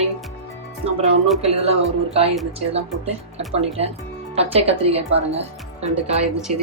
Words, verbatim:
அப்புறம் நூக்கல் இதெல்லாம் ஒரு ஒரு காய் இருந்துச்சு, இதெல்லாம் போட்டு கட் பண்ணிட்டேன். பச்சை கத்திரிக்காய் பாருங்கள், ரெண்டு காய் இருந்துச்சு.